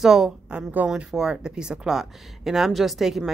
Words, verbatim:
So I'm going for the piece of cloth, and I'm just taking my